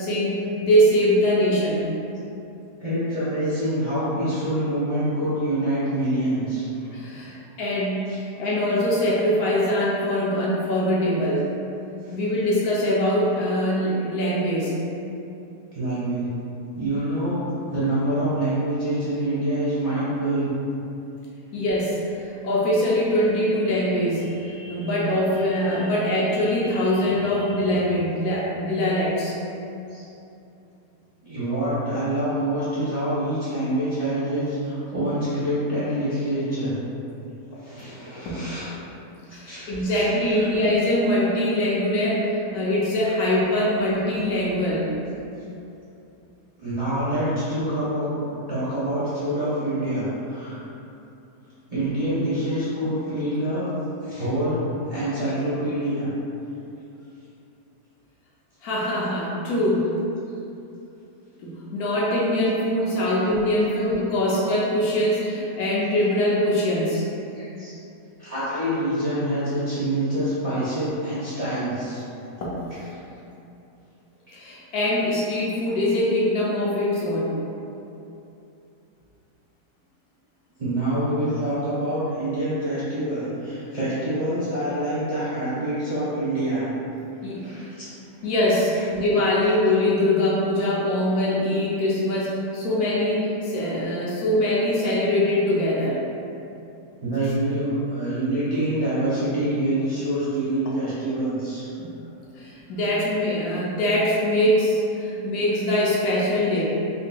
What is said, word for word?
say they saved the nation. It's amazing how peaceful movement could unite millions. and and also sacrifice the unfor- unforgettable. We will discuss about uh, l- language. Language. You know, the number of languages in India is mind blowing. Yes, officially twenty-two languages, but of uh, but actually thousands of dialect- dialects. What I love most is how each language has its own script and literature. Exactly, India is a multilingual. Uh, it's a hyper multilingual. Now let's talk about talk about food of India. Indian dishes could fill a whole encyclopedia. Ha ha ha. True. North Indian food, South Indian food, coastal cuisines, and tribal cuisines. Every region has its signature spices and styles. And street food is a kingdom of its own. Now we will talk about Indian festival. Festivals are like the heartbeats of India. Y- Yes, Diwali, Holi, Durga Puja, Pongal, Eid, Christmas, so many, ce- uh, so many celebrated together. The uni- uh, unity in diversity really shows during festivals. That's ma- uh, that makes makes the special day.